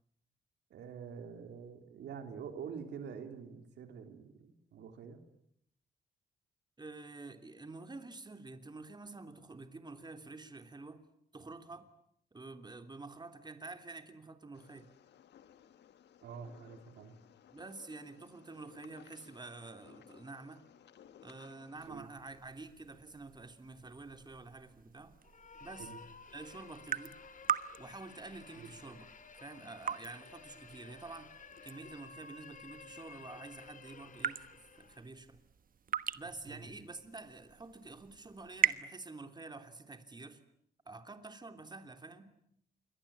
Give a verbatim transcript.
آه يعني قول لي كده ايه السر الملوخية؟ آه، الملوخية مفيش سر. انت الملوخية مثلا بتخرج، بتجيب ملوخية فريش حلوة تخرطها ب- بمخرطة كده، انت عارف يعني اكيد مخرطة الملوخية. اه عارفها طبعا. بس يعني بتخرط الملوخية بحيث تبقى ناعمة. آه، ناعمة مع مم. ع- عجيك كده، بحيث انها ما تبقاش مفرولة شوية ولا حاجة في البتاع. بس مم. آه، شوربة بتغلي، وحاول تقلل كمية الشوربة، فاهم؟ آه، يعني ما تحطش كتير. هي طبعا كمية الملوخية بالنسبة لكمية الشوربة عايزة حد ايه برضو ايه، ف- ف- خبير شوية. بس يعني ايه، بس انت حط ك- حط شوربه قليله، بحيث الملوخيه لو حسيتها كتير اكتر شوربه سهله، فاهم؟